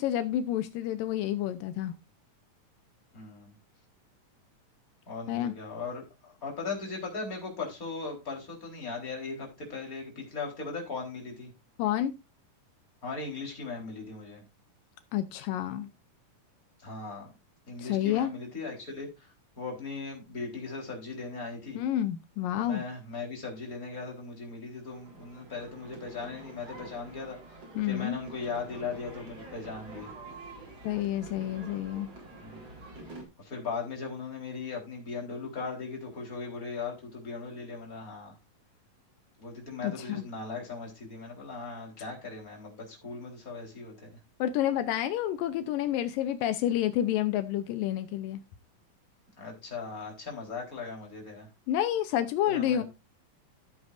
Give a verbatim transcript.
से जब भी पूछते थे तो वो यही बोलता था। हम्म। और है नहीं तो ना। क्या। और और पता है तुझे, पता है मेरे को परसों परसों तो नहीं याद यार, एक हफ्ते पहले, पिछले हफ्ते पता है कौन मिली थी? कौन? हमारी इंग्लिश की मैम मिली थी मुझे। अच्छा। हाँ, इंग्लिश की सही है। मैम मिली थी एक्चुअली। वो अपनी बेटी के साथ सब्जी लेने आई थी। हम्म, तो वाह। मैं मैं भी सब्जी लेने गया था, तो मुझे मिली थी। तो उन्होंने पहले तो मुझे पहचाना ही नहीं, मैं तो पहचान गया था। फिर मैंने हम्म। उनको याद दिला दिया तो मुझे पहचान गई। सही है, सही है, सही है। हम्म। और फिर बाद में जब उन्होंने मेरी अपनी बी एम डब्ल्यू कार देखी तो खुश हो गई, बोले यार तू तो बी एम डब्ल्यू ले लिया। मैंने कहा, हाँ। बोलती थी मैं तो अच्छा। तुझे नालायक समझती थी। मैंने बोला हाँ क्या करे मैम, अब बस स्कूल में तो सब ऐसे ही होते हैं। पर तूने बताया नहीं उनको कि तूने मेरे से भी पैसे लिए थे बी एम डब्ल्यू के लेने के लिए? अच्छा अच्छा, मजाक लगा मुझे तेरा। नहीं, सच बोल चल रही मैं हूँ।